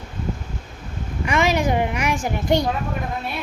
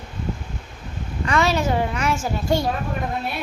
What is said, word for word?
அவன் என்ன சொல்கிறேன், நான் என்ன சொல்கிறேன், ஃபெயில்.